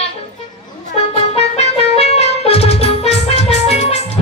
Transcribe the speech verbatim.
(no speech)